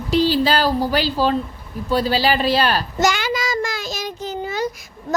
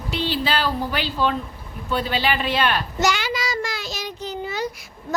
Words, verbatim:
Tea இந்த mobile phone இப்போது விளையாடுறியா? வேணாம்மா, எனக்கு இன்னும்